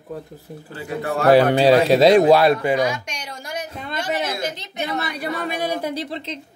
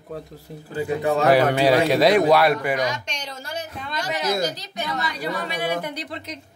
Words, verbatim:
cuatro, cinco, seis, pues mira, que da igual, pero... Ah, pero no le entendí, pero... Yo más o menos le entendí porque